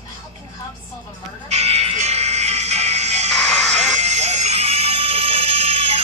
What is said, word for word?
Helping cops solve a murder?